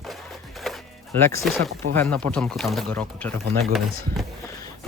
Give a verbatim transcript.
Lexusa kupowałem na początku tamtego roku czerwonego, więc